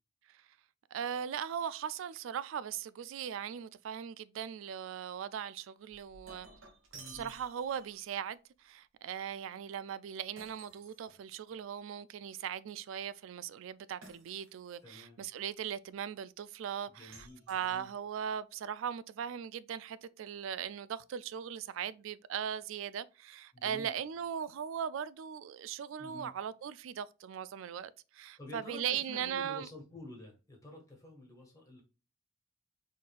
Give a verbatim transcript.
آآ لأ، هو حصل صراحة، بس جوزي يا عيني مُتفهِّم جدًا لوضع الشغل، وبصراحة هو بيساعد. آآ يعني لمّا بيلاقي إن أنا مضغوطة في الشغل، هو ممكن يساعدني شوية في المسؤوليات بتاعة البيت، تمام، ومسؤولية الاهتمام بالطفلة. جميل، جميل. فهو بصراحة مُتفهِّم جدًا حتّة ال إنه ضغط الشغل ساعات بيبقى زيادة. آآ جميل. لإنه هو برضه شغله اهم. على طول فيه ضغط معظم الوقت، طب يا ترى فبيلاقي إن التفاهم اللي أنا وصلتوا له ده، يا ترى التفاهم اللي وص ال